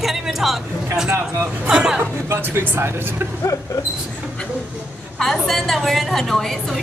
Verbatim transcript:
Can't even talk. Cannot, no. Hold up. Got too excited. Has said that we're in Hanoi, so we